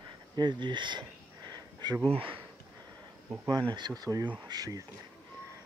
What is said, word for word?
Я здесь живу буквально всю свою жизнь.